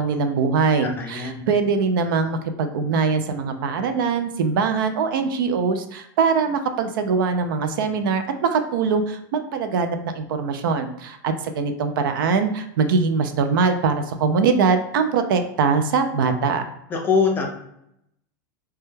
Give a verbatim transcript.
nilang buhay. Pwede rin namang makipag-ugnayan sa mga paaralan, simbahan o N G Os para makapagsagawa ng mga seminar at makatulong magpalaganap ng impormasyon. At sa ganitong paraan, magiging mas normal para sa komunidad ang protekta sa bata. Naku,